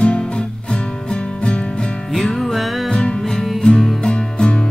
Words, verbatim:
You and